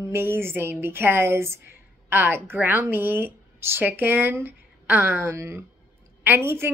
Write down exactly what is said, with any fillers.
amazing because uh, ground meat, chicken, um, anything